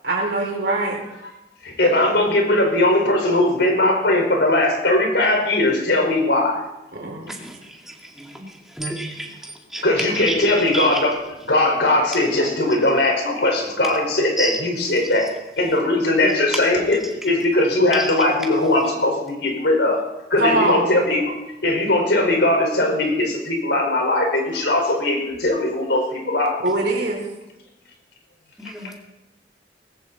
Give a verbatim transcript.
I know you're right. If I'm gonna get rid of the only person who's been my friend for the last thirty-five years, tell me why. Because you can't tell me God, God, God said just do it, don't ask no questions. God ain't said that, you said that. And the reason that you're saying it is because you have no idea who I'm supposed to be getting rid of. Because if you're gonna tell me, if you're gonna tell me God is telling me to get some people out of my life, then you should also be able to tell me who those people are. Who it is.